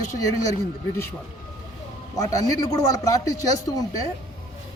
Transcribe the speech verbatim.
చేయడం జరిగింది బ్రిటిష్ వాళ్ళు. వాటన్నిటిని కూడా వాళ్ళు ప్రాక్టీస్ చేస్తూ ఉంటే